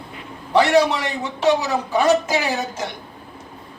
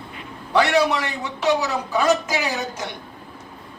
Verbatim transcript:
வைரமலை உத்தபுரம் களத்தினை இருத்தல்